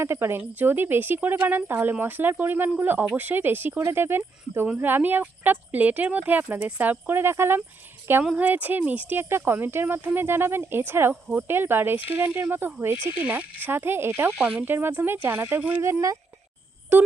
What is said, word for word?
বানাতে পারেন। যদি বেশি করে বানান তাহলে মশলার পরিমাণগুলো অবশ্যই বেশি করে দেবেন। তো বন্ধুরা আমি একটা প্লেটের মধ্যে আপনাদের সার্ভ করে দেখালাম। কেমন হয়েছে মিষ্টি একটা কমেন্টের মাধ্যমে জানাবেন। এছাড়াও হোটেল বা রেস্টুরেন্টের মতো হয়েছে কিনা সাথে এটাও কমেন্টের মাধ্যমে জানাতে ভুলবেন না।